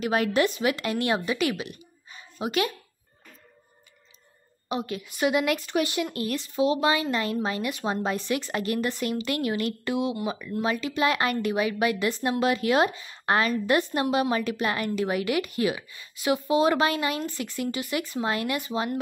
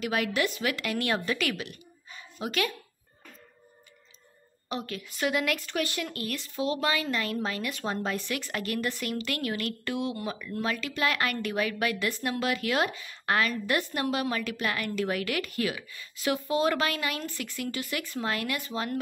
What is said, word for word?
divide this with any of the table. Okay. Okay, so the next question is four by nine minus one by six. Again the same thing, you need to mu multiply and divide by this number here and this number multiply and divide it here. So four by nine, six into six minus one